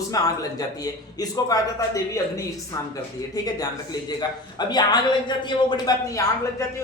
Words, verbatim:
उसमें आग लग जाती है, इसको कहा जाता है देवी अग्नि स्नान करती है। ठीक है, ध्यान रख लीजिएगा। अब ये आग लग जाती है वो बड़ी बात नहीं है, आग लग जाती है